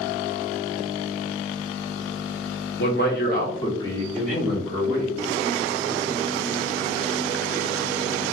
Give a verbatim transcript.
What might your output be in England per week?